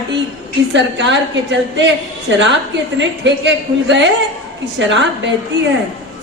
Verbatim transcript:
की सरकार के चलते शराब के इतने ठेके खुल गए कि शराब बहती है।